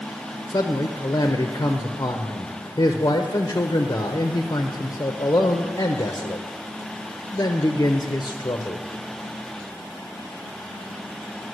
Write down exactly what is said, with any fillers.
Suddenly, calamity comes upon him. His wife and children die, and he finds himself alone and desolate. Then begins his struggle.